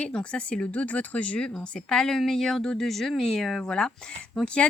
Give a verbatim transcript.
Donc ça c'est le dos de votre jeu. Bon, c'est pas le meilleur dos de jeu, mais euh, voilà. Donc il y a